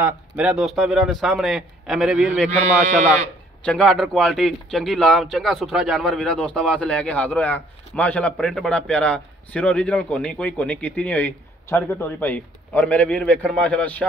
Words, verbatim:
मेरे दोस्तों वीरां दे सामने ए मेरे वीर वेखण माशाअल्लाह चंगा आर्डर क्वालिटी चंगी लाम चंगा सुथरा जानवर वीरा दोस्तों वास्ते लैके हाजिर होया माशाअल्लाह प्रिंट बड़ा प्यारा सिरों ओरिजिनल कोनी कोई कोनी कीती नहीं हुई छड़ के टोरी भाई और मेरे वीर वेखण माशाअल्लाह